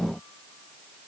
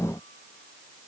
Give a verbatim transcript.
(no speech)